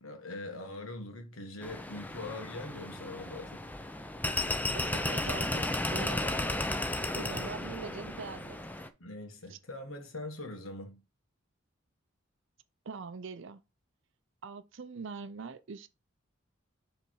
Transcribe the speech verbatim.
Ya, e, ağrı olur. Gece uyku ağrı gelmiyor mu sana bazen? Benim de canım geldi. Neyse. Tamam, hadi sen sor o zaman. Tamam geliyor. Altın mermer üst